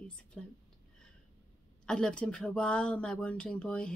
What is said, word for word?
float. I'd loved him for a while, my wandering boy